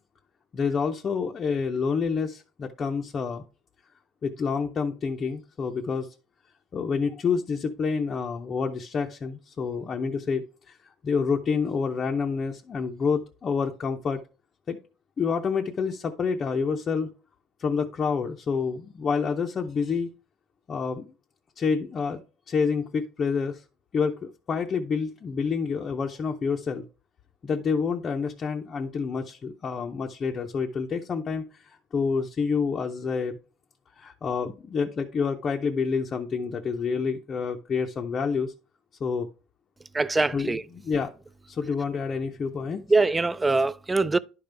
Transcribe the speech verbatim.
There is also a loneliness that comes uh, with long term thinking. So because uh, when you choose discipline uh, over distraction, so I mean to say the routine over randomness and growth over comfort, like you automatically separate uh, yourself from the crowd. So while others are busy uh, ch- uh, chasing quick pleasures, you are quietly build, building your, a version of yourself that they won't understand until much uh, much later. So it will take some time to see you as a uh, that like you are quietly building something that is really uh, create some values. So Exactly. yeah, so do you want to add any few points? Yeah, you know, uh, you know, this